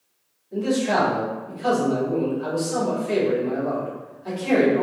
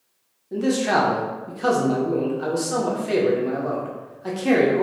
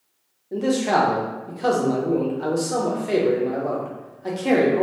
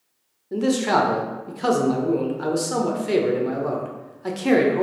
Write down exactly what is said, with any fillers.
In this travel, because of my wound, I was somewhat favoured in my load. I carried